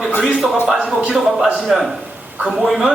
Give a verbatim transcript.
그리스도가 빠지고 기도가 빠지면 그 모임은